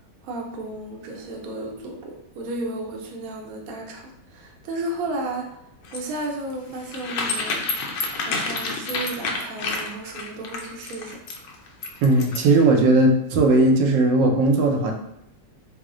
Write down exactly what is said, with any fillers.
化工这些都有做过，我就以为我会去那样的大厂，但是后来我现在就发现那个好像心里打开了，然后什么都会去试试。嗯，其实我觉得作为就是如果工作的话，